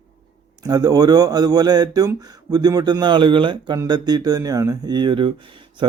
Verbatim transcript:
അത് ഓരോ അതുപോലെ ഏറ്റവും ബുദ്ധിമുട്ടുന്ന ആളുകളെ കണ്ടെത്തിയിട്ട് തന്നെയാണ് ഈ ഒരു